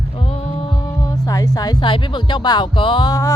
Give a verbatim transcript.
โอ้สายสายสายไปเบิกเจ้าบ่าวก่อน